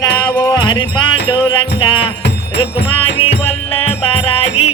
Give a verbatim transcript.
Hari Panduranga Rukmai Vallabh Rai